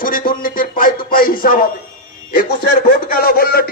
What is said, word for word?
চুরি দুর্নীতির পাই টু পাই হিসাব হবে। একুশের ভোট গেল বলল